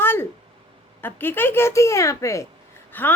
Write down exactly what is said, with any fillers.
हाल आपकी कहीं कहती है यहाँ पे। हाँ